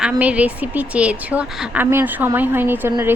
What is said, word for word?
আমের রেসিপি চেয়েছো, আমি আর সময় হয়নি জন্য